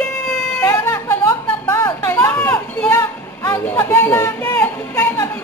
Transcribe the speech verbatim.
Pera sa loob ng bag. Kailangan siya ang sabihin natin. Kaya kami